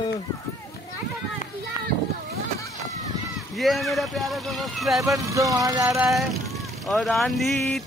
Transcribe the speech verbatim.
ये है मेरा प्यारा सा सब्सक्राइबर जो वहाँ जा रहा है। और आंधी